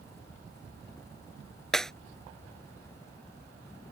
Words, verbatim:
(no speech)